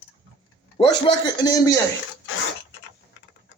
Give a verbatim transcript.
Worst record in the N B A.